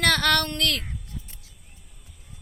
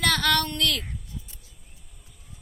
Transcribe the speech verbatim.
na ang ni